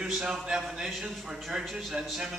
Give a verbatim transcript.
Self-definitions for churches and seminaries.